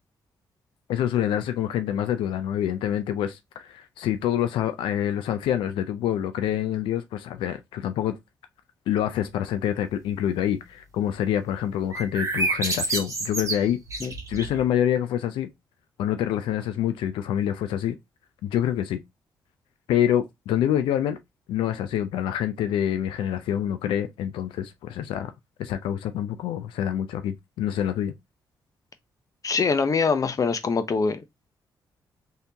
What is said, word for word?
Eso suele darse con gente más de tu edad, ¿no? Evidentemente, pues si todos los, a- eh, los ancianos de tu pueblo creen en Dios, pues a ver, tú tampoco lo haces para sentirte inclu- incluido ahí, como sería, por ejemplo, con gente de tu generación. Yo creo que ahí, Sí. si hubiese una mayoría que fuese así, o no te relacionases mucho y tu familia fuese así, yo creo que sí. Pero donde vivo yo al menos, no es así. En plan, la gente de mi generación no cree, entonces, pues esa, esa causa tampoco se da mucho aquí. No sé en la tuya. Sí, en lo mío más o menos como tú. eh.